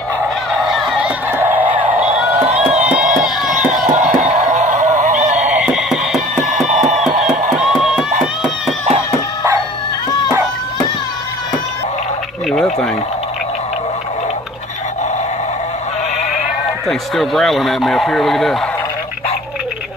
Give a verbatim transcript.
Look at that thing. That thing's still growling at me up here. Look at that.